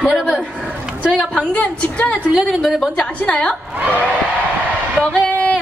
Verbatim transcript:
여러분, 저희가 방금 직전에 들려드린 노래 뭔지 아시나요? 너의